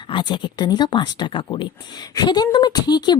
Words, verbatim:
আজ এক একটা নিল পাঁচ টাকা করে। সেদিন তুমি ঠিকই